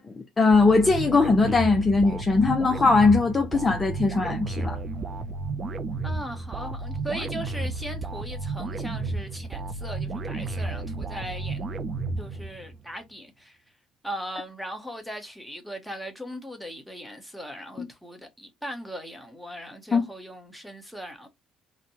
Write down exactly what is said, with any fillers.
呃，我建议过很多单眼皮的女生，她们画完之后都不想再贴双眼皮了。啊，好，所以就是先涂一层像是浅色，就是白色，然后涂在眼，就是打底，呃，然后再取一个大概中度的一个颜色，然后涂的一半个眼窝，然后最后用深色，然后